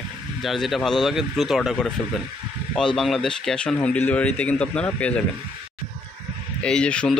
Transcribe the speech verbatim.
যার যেটা ভালো লাগে দ্রুত অর্ডার করে ফেলবেন। All Bangladesh cash on home ডেলিভারিতে কিন্তু আপনারা পেয়ে যাবেন। এই যে সুন্দর